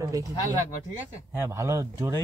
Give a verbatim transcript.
দেখি খেয়াল রাখবা, ঠিক আছে? হ্যাঁ, ভালো জোরে